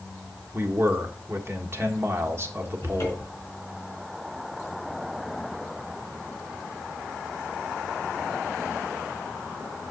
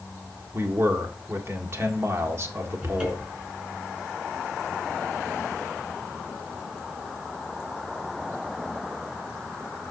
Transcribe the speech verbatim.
We were within ten miles of the pole.